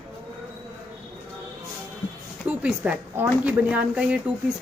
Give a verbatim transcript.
to piece pack, on की बनियान का ये टू पीस